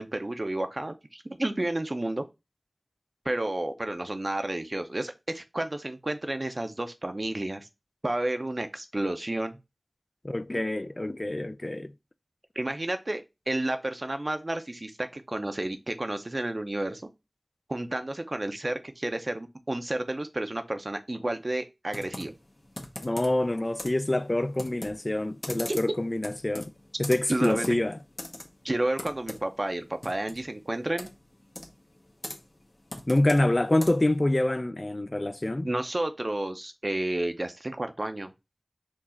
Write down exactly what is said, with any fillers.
en Perú, yo vivo acá, ellos viven en su mundo, pero, pero no son nada religiosos. Es, es cuando se encuentren esas dos familias, va a haber una explosión. Ok, ok, ok. Imagínate en la persona más narcisista que conocer, que conoces en el universo, juntándose con el ser que quiere ser un ser de luz, pero es una persona igual de agresiva. No, no, no, sí, es la peor combinación, es la peor combinación, es explosiva. Quiero ver cuando mi papá y el papá de Angie se encuentren. Nunca han hablado. ¿Cuánto tiempo llevan en relación? Nosotros, eh, ya este es el cuarto año.